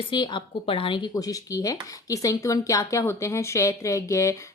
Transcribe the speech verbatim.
से आपको पढ़ाने की कोशिश की है कि संयुक्त वर्ण क्या क्या होते हैं, क्षेत्र, ज्ञ,